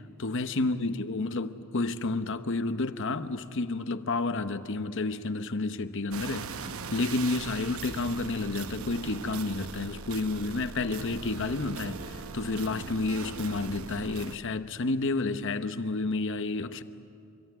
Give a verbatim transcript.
तो वैसी मूवी थी वो, मतलब कोई स्टोन था, कोई रुद्र था, उसकी जो मतलब पावर आ जाती है मतलब इसके अंदर, सुनील शेट्टी के अंदर है। लेकिन ये सारे उल्टे काम करने लग जाता है, कोई ठीक काम नहीं करता है उस पूरी मूवी में। पहले तो ये ठीक आदमी होता है, तो फिर लास्ट में ये उसको मार देता है। ये शायद सनी देओल है शायद उस मूवी में, या ये अक्षय